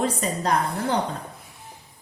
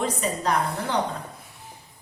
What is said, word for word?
Force എന്താണെന്ന് നോക്കണം.